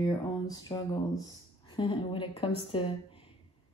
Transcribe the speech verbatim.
your own struggles when it comes to